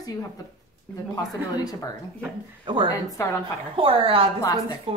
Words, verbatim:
you have the, the possibility to burn yeah. or and start on fire. Or uh, this plastic. One's for